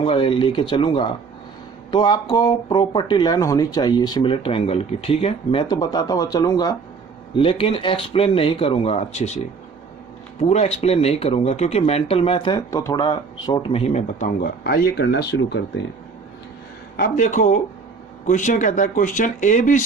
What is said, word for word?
लेके चलूँगा तो आपको प्रॉपर्टी लाइन होनी चाहिए सिमिलर ट्रायंगल की, ठीक है। मैं तो बताता हुआ चलूँगा लेकिन एक्सप्लेन नहीं करूँगा, अच्छे से पूरा एक्सप्लेन नहीं करूँगा क्योंकि मेंटल मैथ है तो थोड़ा शॉर्ट में ही मैं बताऊँगा। आइए करना शुरू करते हैं। अब देखो क्वेश्चन कहता है, क्वेश्चन ए बी